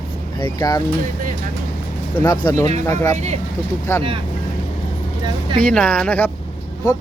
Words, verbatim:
ให้การสนับสนุนนะครับทุกๆท่านปีหน้านะครับ